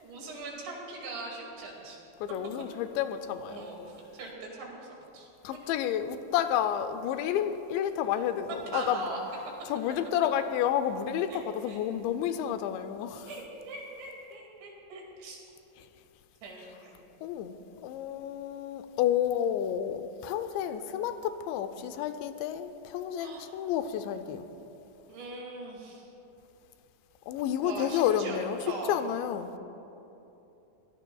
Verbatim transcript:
웃음은 참기가 쉽지 않지. 그죠. 웃음 절대 못 참아요. 어, 절대 참을 수 없지. 갑자기 웃다가 물 일 리터 마셔야 된다. 아, 나 저 물 좀 들어갈게요 하고 물 일 리터 받아서 먹으면 너무 이상하잖아요. 오, 어, 오, 평생 스마트폰 없이 살기 대 평생 친구 없이 살기요. 음. 어, 이거 어, 되게 어렵네요. 쉽지 않아요.